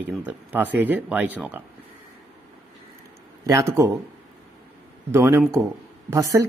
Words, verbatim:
Passage വായിച്ചു നോക്കാം. രാത് കോ दोनों को फसल